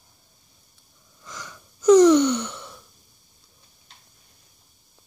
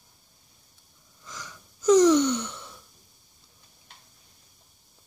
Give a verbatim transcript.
(no speech)